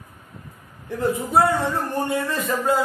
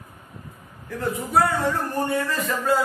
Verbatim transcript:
இப்ப சுக்கிரன் வந்து மூணு இது செப்டம்பர்